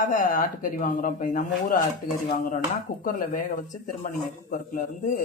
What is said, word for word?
அதை ஆட்டுக்கறி வாங்குகிறோம். இப்போ நம்ம ஊர் ஆட்டுக்கறி வாங்குகிறோன்னா குக்கரில் வேக வச்சு திரும்ப நீங்கள் குக்கருக்குள்ளேருந்து